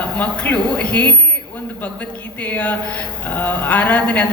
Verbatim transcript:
ಮಕ್ಕಳು ಹೇಗೆ ಒಂದು ಭಗವದ್ಗೀತೆಯ ಆರಾಧನೆ